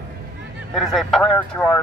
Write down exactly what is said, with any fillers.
It is a prayer to our